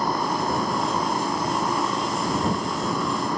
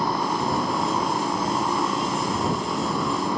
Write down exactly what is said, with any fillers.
(no speech)